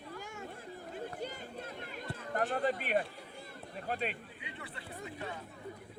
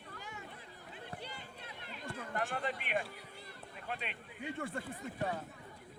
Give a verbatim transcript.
Там треба бігати. Не ходи. Ти йдеш захисника.